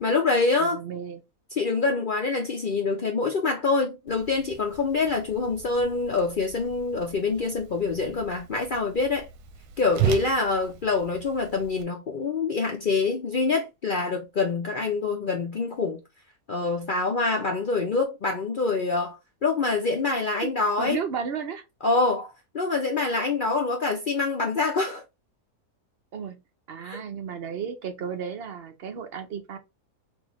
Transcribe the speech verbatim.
Mà lúc đấy á, Mình chị đứng gần quá nên là chị chỉ nhìn được thấy mỗi trước mặt thôi. Đầu tiên chị còn không biết là chú Hồng Sơn ở phía sân ở phía bên kia sân khấu biểu diễn cơ mà, mãi sau mới biết đấy. Kiểu ý là uh, lẩu nói chung là tầm nhìn nó cũng bị hạn chế, duy nhất là được gần các anh thôi, gần kinh khủng. Ờ, pháo hoa bắn rồi nước bắn rồi ờ, lúc mà diễn bài là anh đó có ấy. nước bắn luôn á. Ồ, lúc mà diễn bài là anh đó còn có cả xi măng bắn ra cơ. Ôi, à nhưng mà đấy cái cớ đấy là cái hội Antifa.